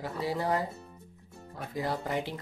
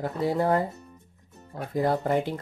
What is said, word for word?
रख देना है और फिर आप राइटिंग